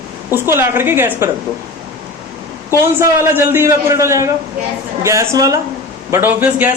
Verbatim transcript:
उसको ला करके गैस पर रख दो। कौन सा वाला जल्दी इवेपोरेट हो जाएगा? गैस वाला। But obvious gas